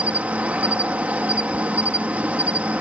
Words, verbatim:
(no speech)